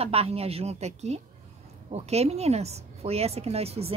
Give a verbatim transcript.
essa barrinha junta aqui. Ok, meninas? Foi essa que nós fizemos.